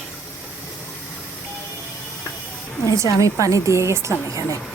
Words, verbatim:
এই যে আমি পানি দিয়ে গেছিলাম এখানে।